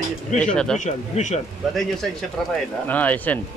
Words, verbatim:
Visual, visual, visual. But then you said siya Rafael, ha? Ah, I sent.